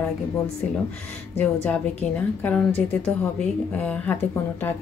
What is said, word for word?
আগে বলছিল যে ও যাবে কিনা, কারণ যেতে তো হবেই, হাতে কোনো টাকা